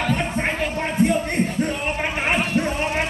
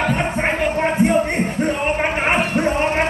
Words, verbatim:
พันสายบอกว่าเที่ยวนี้รอมานานรอมา